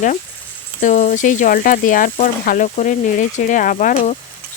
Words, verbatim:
তো সেই জলটা দেওয়ার পর ভালো করে নেড়ে চেড়ে আবারও